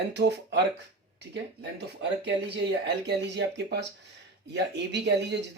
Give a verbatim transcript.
length of अर्क, ठीक है, लेंथ ऑफ अर्क कह लीजिए या एल कह लीजिए आपके पास, या ए बी कह लीजिए,